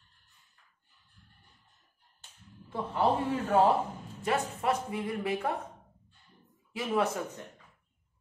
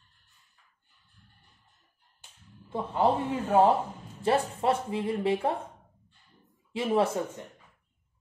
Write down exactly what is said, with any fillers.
So how we will draw? Just first we will make a universal set.